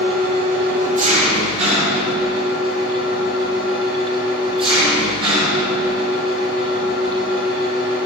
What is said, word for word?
(no speech)